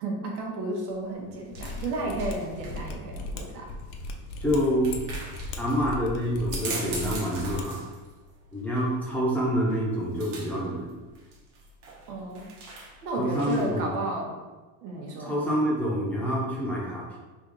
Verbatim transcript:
很啊，刚不是说很简单，就它也可以很简单，也可以很复杂。就阿嬷的那一种就简单完就好，你要超商的那一种就比较难。哦、嗯，那我觉得这个搞不好，嗯，你说。超商那种你要去买卡